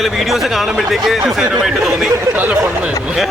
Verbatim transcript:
Videos കാണുമ്പോഴത്തേക്ക് രസകരമായിട്ട് തോന്നി. നല്ല ഫണ്ണായിരുന്നു.